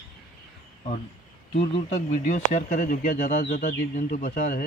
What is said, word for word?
और दूर दूर तक वीडियो शेयर करें जो कि ज़्यादा से ज़्यादा जीव जंतु बचा रहे।